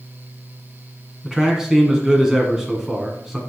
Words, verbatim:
The track seemed as good as ever so far. Some